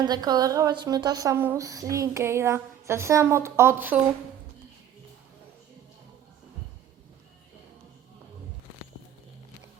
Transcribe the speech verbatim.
Będę kolorować Miotasa Musligera. Zaczynam od oczu.